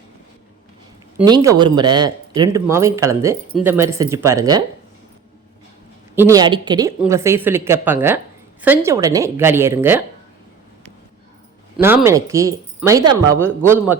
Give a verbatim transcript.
நீங்கள் ஒரு முறை ரெண்டு மாவையும் கலந்து இந்த மாதிரி செஞ்சு பாருங்கள். இனி அடிக்கடி உங்களை செய்ய சொல்லி கேட்பாங்க. செஞ்ச உடனே காலியாயிருங்க. நாம் எனக்கு மைதா மாவு கோதுமை